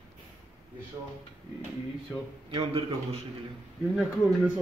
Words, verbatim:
И что? И, и все. И он дырка в глушителе. И у меня кровь в лицо.